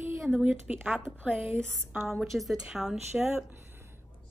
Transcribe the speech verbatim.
And then we have to be at the place, um, which is the township.